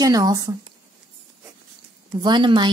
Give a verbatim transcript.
of one minus